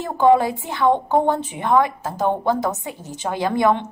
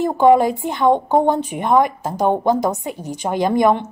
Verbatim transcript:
要過濾之後高溫煮開，等到溫度適宜再飲用。